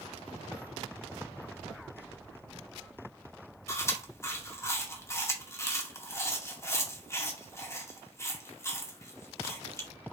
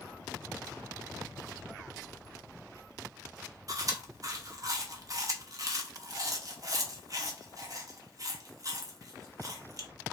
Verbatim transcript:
(no speech)